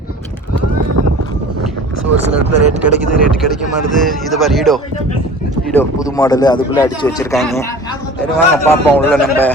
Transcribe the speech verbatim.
So ஒரு சில இடத்துல ரேட் கிடைக்குது, ரேட் கிடைக்க மாட்டுது. இது பாரு ஈடோ ஈடோ புது மாடலு, அதுக்குள்ளே அடித்து வச்சுருக்காங்க. சரி வாங்க பார்ப்போம் உள்ள நம்ம